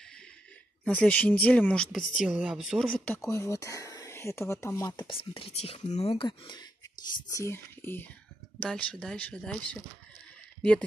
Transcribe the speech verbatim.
На следующей неделе, может быть, сделаю обзор вот такой вот этого томата. Посмотрите, их много в кисти. И дальше, дальше, дальше. Веточки